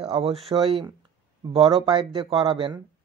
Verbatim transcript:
অবশ্যই বড় পাইপ দিয়ে করাবেন,